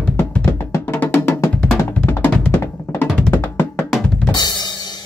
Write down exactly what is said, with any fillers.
(no speech)